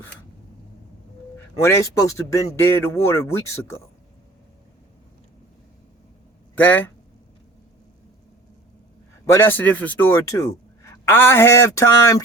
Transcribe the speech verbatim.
when they're supposed to have been dead in the water weeks ago. Okay? But that's a different story too. I have time